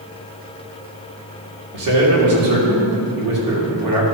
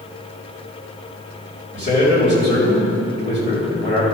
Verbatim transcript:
Senator, was it certain? He whispered, "Where are